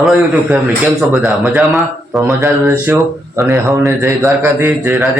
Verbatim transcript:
Hello YouTube family, કેમ છો બધા? મજામાં? તો મજા લેશો અને હવને જય દ્વારકાધીશ, જય રાધે.